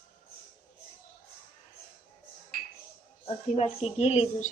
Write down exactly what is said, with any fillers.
અડધી વાટકી ઘી લીધું છે,